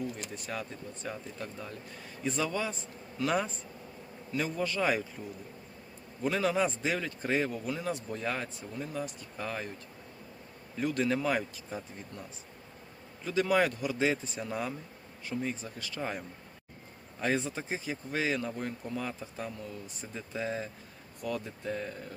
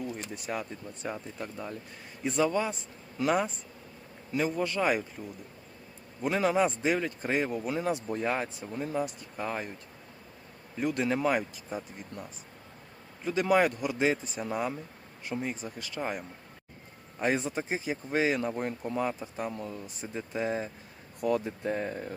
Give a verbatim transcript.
другий, десятий, двадцятий і так далі. І за вас, нас не вважають люди. Вони на нас дивлять криво, вони нас бояться, вони нас тікають. Люди не мають тікати від нас. Люди мають гордитися нами, що ми їх захищаємо. А із-за таких, як ви, на воєнкоматах там сидите, ходите,